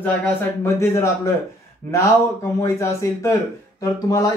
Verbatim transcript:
जागासाठी मध्ये जर आपलं नाव कमवायचं असेल तर तर तुम्हाला